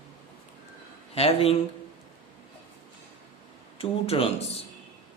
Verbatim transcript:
having two terms.